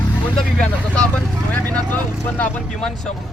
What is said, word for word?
कोणतं बी बियाणं, जसं आपण सोयाबीनाचं उत्पन्न आपण किमान